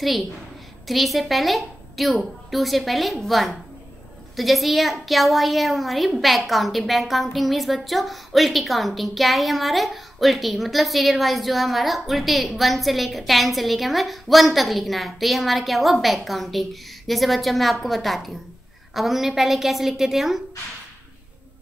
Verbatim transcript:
Three, three से पहले to, to से पहले वन। तो जैसे ये क्या हुआ, ये हमारी back counting. Back counting means बच्चों उल्टी काउंटिंग। क्या है हमारे उल्टी, मतलब सीरियल वाइज जो है हमारा उल्टी वन से लेकर टेन से लेकर हमें वन तक लिखना है। तो ये हमारा क्या हुआ, बैक काउंटिंग। जैसे बच्चों मैं आपको बताती हूँ, अब हमने पहले कैसे लिखते थे हम,